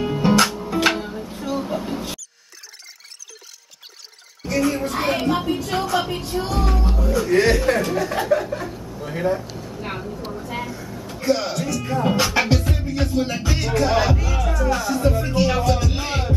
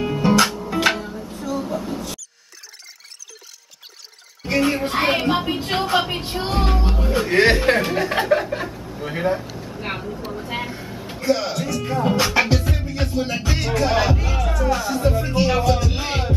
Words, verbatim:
Hey, puppy chew, puppy chew. Yeah. You wanna hear that? No, we one more time. God, I get serious when I did God. She's so freaky, I wanna live.